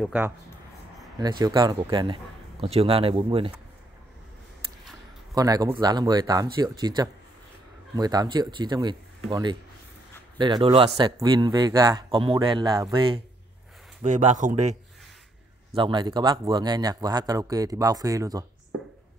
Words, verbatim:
chiều cao. Đây là chiều cao này của kèn này, còn chiều ngang này bốn mươi này. Con này có mức giá là mười tám triệu chín trăm, mười tám triệu chín trăm nghìn con đi. Đây là đôi loa sạc Vin Vega, có model là V V ba mươi D. Dòng này thì các bác vừa nghe nhạc vừa hát karaoke thì bao phê luôn rồi.